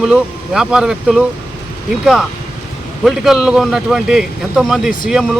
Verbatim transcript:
వ్యాపార వ్యక్తులు ఇంకా పొలిటికల్గా ఉన్నటువంటి ఎంతోమంది సీఎంలు